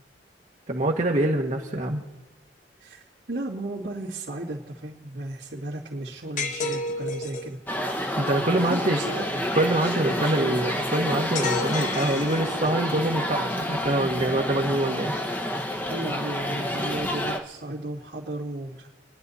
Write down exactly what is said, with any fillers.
طب ما هو كده بيقل من نفسه يا عم. لا، ما هو بقى الصعيدة انت فاهم، هيحسبها لك ان الشغل مش عليك وكلام زي كده. انت كل ما عدت كل ما عدت الانسان كل ما عدت الانسان القهوة دول الصعيد دول متعب فاهم ازاي؟ وده مجنون ولا ايه؟ لا، يعني الصعيدة هم حضروا